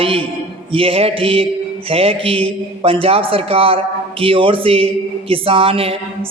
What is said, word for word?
यह ठीक है कि पंजाब सरकार की ओर से किसान